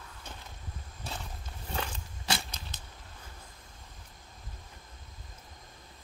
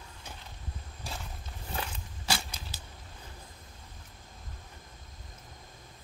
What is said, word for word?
(no speech)